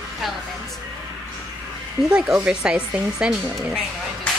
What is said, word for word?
element. You like oversized things anyways. I know, I do.